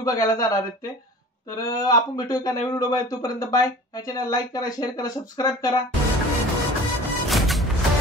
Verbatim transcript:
बघायला जाणार आहेत ते. तर आपण भेटू एका नवीन व्हिडिओ मध्ये. तोपर्यंत बाय. या चॅनल लाईक करा, शेअर करा, सबस्क्राईब करा.